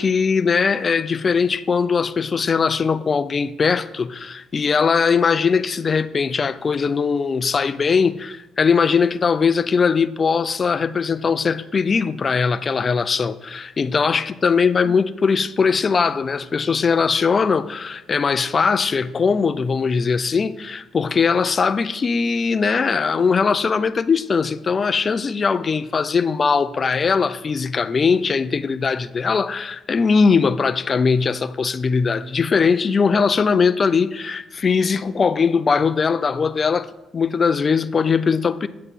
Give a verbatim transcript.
que, né, é diferente quando as pessoas se relacionam com alguém perto e ela imagina que se de repente a coisa não sair bem, ela imagina que talvez aquilo ali possa representar um certo perigo para ela, aquela relação. Então acho que também vai muito por isso, por esse lado, né? As pessoas se relacionam, é mais fácil, é cômodo, vamos dizer assim, porque ela sabe que, né, um relacionamento é distância. Então a chance de alguém fazer mal para ela fisicamente, a integridade dela, é mínima praticamente essa possibilidade. Diferente de um relacionamento ali físico com alguém do bairro dela, da rua dela, que muitas das vezes pode representar um perigo.